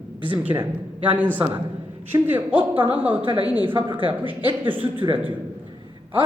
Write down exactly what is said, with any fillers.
Bizimkine. Yani insana. Şimdi ottan Allah-u Teala ineği fabrika yapmış, et ve süt üretiyor.